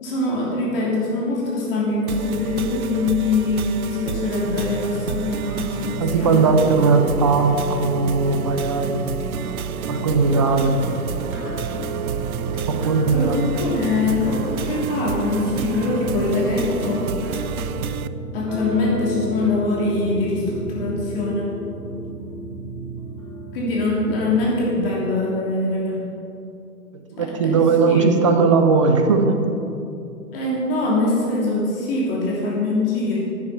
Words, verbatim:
Sono ripeto, sono molto strane cose, quindi non mi dispiacerebbe assolutamente. Ma tipo andate al parco, magari, parco indiano, oppure alla fine puoi farlo, sì, però tipo l'hai detto, attualmente ci sono lavori di ristrutturazione, quindi non, non è neanche bello da vedere. Metti Eh, dove non ci sì. stanno lavori. Eh no, nel senso sì, potrei farmi un giro.